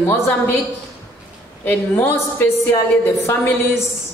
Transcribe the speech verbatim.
Mozambique, and more especially the families